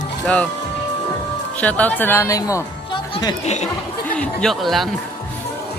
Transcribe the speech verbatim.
So, shoutout sa nanay mo. Joke lang.